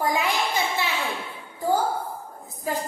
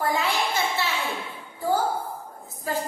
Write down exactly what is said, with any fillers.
पलायन करता है तो स्पष्ट